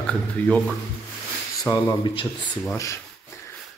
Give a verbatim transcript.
Akıntı yok. Sağlam bir çatısı var.